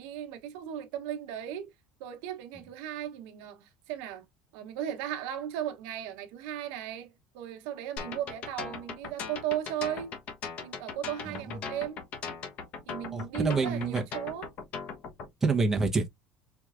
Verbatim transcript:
đi mấy cái show du lịch tâm linh đấy. Rồi tiếp đến ngày thứ hai thì mình uh, xem nào, uh, mình có thể ra Hạ Long chơi một ngày ở ngày thứ hai này. Rồi sau đấy là mình mua vé tàu, mình đi ra Cô Tô chơi. Mình ở Cô Tô hai ngày một đêm. Thì mình Ồ, đi thế là mình phải, thế là mình lại phải chuyển